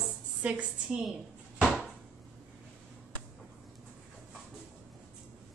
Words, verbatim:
sixteen.